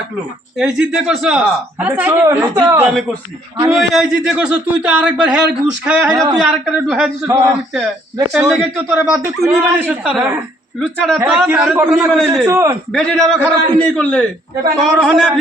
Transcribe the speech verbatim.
এই জিদ্দে করছ আমি করছি তুই এই জিদ্দে করছ তুই তো আরেকবার হেয়ার ঘুষ খায় হাইলা তুই আরেকটারে ডুহাই দিছস করে দিতে দেখেন লাগি তো তোরে বাদ দে তুই নি বানিছস তারে লুচ্চাটা তো আর তুই বানাইলে বেটিটারও খারাপ তুই করলে তোর হনে